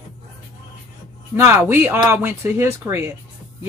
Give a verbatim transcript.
Nah, we all went to his crib.